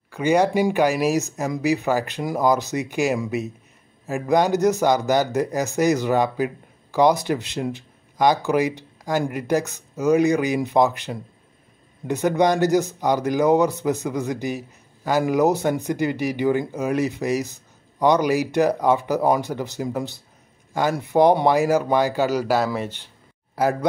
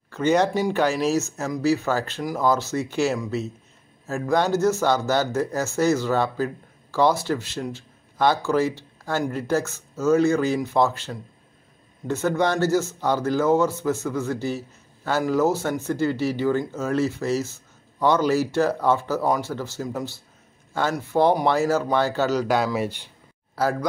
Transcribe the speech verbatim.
Creatinine kinase M B fraction or C K M B. Advantages are that the assay is rapid, cost-efficient, accurate, and detects early reinfarction. Disadvantages are the lower specificity and low sensitivity during early phase or later after onset of symptoms and for minor myocardial damage. Advantages